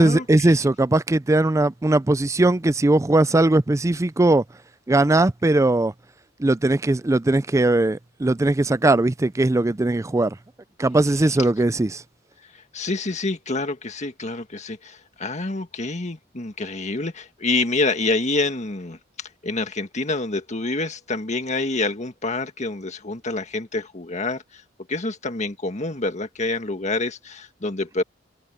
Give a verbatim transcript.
Es, es eso, capaz que te dan una, una posición que si vos jugás algo específico, ganás, pero lo tenés que, lo tenés que, eh, lo tenés que sacar, ¿viste? ¿Qué es lo que tenés que jugar? Capaz es eso lo que decís. Sí, sí, sí, claro que sí, claro que sí. Ah, ok, increíble. Y mira, y ahí en, en Argentina, donde tú vives, también hay algún parque donde se junta la gente a jugar, porque eso es también común, ¿verdad? Que hayan lugares donde